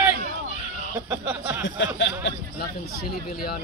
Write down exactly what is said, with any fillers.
Nothing silly, Billy.